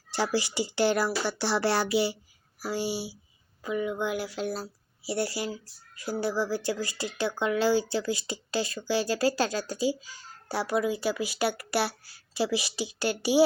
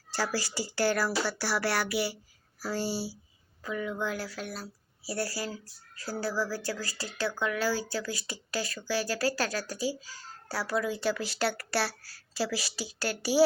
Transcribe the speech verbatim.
চাপস্টিকটা রং করতে হবে আগে। আমি ভুল বলে ফেললাম। এই দেখেন সুন্দরভাবে চাপস্টিকটা করলে ওই চাপস্টিকটা শুকিয়ে যাবে তাড়াতাড়ি। তারপর ওই চাপস্টিকটা চাপস্টিকটা দিয়ে